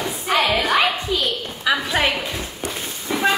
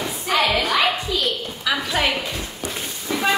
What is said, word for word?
I like it. I'm playing with.